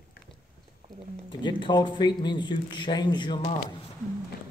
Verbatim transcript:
To get cold feet means you change your mind.